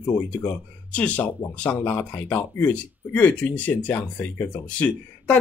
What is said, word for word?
作为这个至少往上拉抬到月月均线这样的一个走势。但